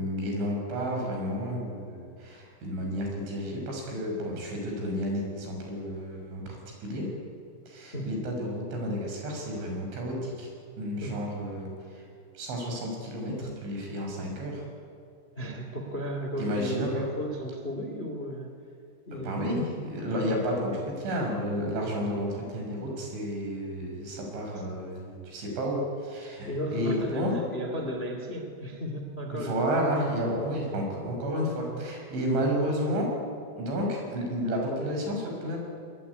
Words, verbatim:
et non pas vraiment, heu, une manière de diriger parce que bon, je vais te donner un exemple, heu, en particulier. L'état de route à Madagascar, c'est vraiment chaotique. Mmh, genre, heu, cent soixante kilomètres, tu les fais en cinq heures. Pourquoi? À cause des des Tu infos qui sont trouvées ou, heu, il y a Bah oui, là, il y a pas d'entretien, heu, l'argent de l'entretien des routes, c'est ça part, heu, tu sais pas où et l'autre fois, et tu allais me dire bon, qu'il y a pas de maintien, encore une fois. voilà, il y a oui, enc encore une fois et malheureusement, donc l la population se plaint.